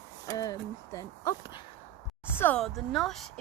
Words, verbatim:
um, then up. So the knot